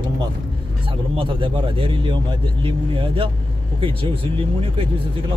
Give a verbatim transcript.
الماطر. صاحب الماطر دابا راه دايرين لهم هذا الليموني هذا وكيتجاوزوا الليموني وكيدوزوا ديك